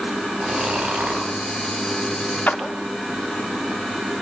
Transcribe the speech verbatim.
(no speech)